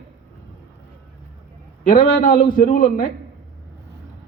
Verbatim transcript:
ఇరవై నాలుగు చెరువులు ఉన్నాయి.